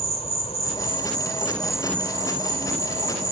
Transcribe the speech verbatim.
(no speech)